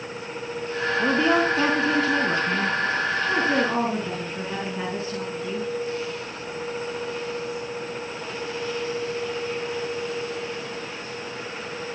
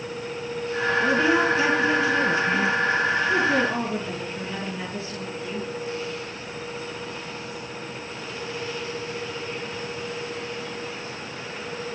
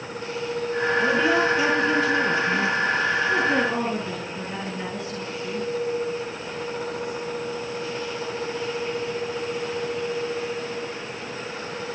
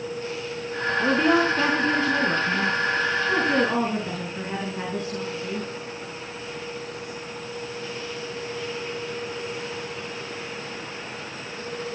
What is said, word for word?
We'll be all happy to enjoy with him. I feel all the better for having had this talk with you.